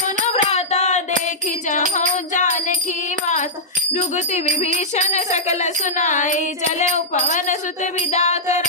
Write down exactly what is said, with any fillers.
अनुव्रता देखी जहाँ जानकी माता जुगति विभीषण सकल सुनाई चले पवन सुत विदा कर